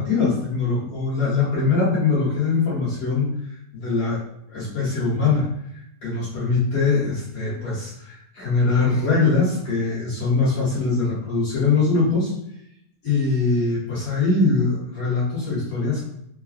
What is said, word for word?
tecnolo- o la, la primera tecnología de información de la especie humana, que nos permite este, pues, generar reglas que son más fáciles de reproducir en los grupos y pues hay relatos o historias